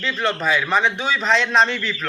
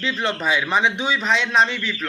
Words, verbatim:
বিপ্লব ভাইয়ের, মানে দুই ভাইয়ের নামই বিপ্লব।